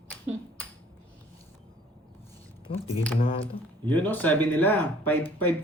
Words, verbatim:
Hmm. Oh, tigil ko na nga ito. Yun o, sabi nila, five five